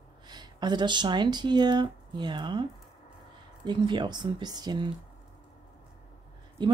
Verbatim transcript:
Also das scheint hier, ja, irgendwie auch so ein bisschen